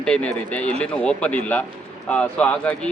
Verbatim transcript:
Container ಇದೆ, ಎಲ್ಲಿನೂ open ಇಲ್ಲ. So ಹಾಗಾಗಿ